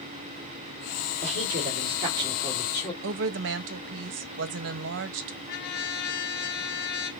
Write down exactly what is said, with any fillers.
The hatred of instruction for the children. Over the mantelpiece was an enlarged